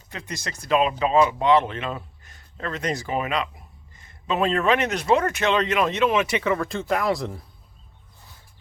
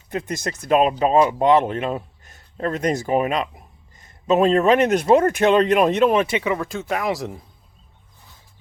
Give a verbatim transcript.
fifty, sixty dollar bottle, you know. Everything's going up. But when you're running this rotor tiller, you know, you don't want to take it over two thousand.